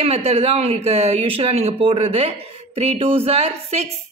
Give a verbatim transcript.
Method தான் உங்களுக்கு யூசுவலாக நீங்கள் போடுறது. Three two sir six,